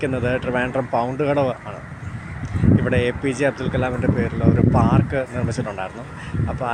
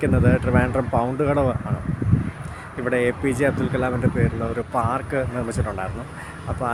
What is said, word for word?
ുന്നത് Trivandrum pound കടവ് ആണ്. ഇവിടെ A P J Abdul കലാമിൻ്റെ പേരിൽ ഒരു പാർക്ക് നിർമ്മിച്ചിട്ടുണ്ടായിരുന്നു. അപ്പോൾ